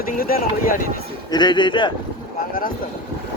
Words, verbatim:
দিন দেন ওই আড়ি দিছি এটা এটা এটা ভাঙা রাস্তা